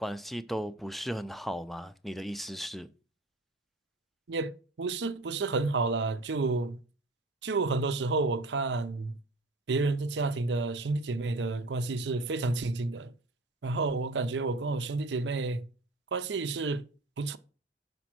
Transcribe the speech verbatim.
关系都不是很好吗？你的意思是？也不是不是很好啦，就就很多时候我看别人的家庭的兄弟姐妹的关系是非常亲近的，然后我感觉我跟我兄弟姐妹关系是不错。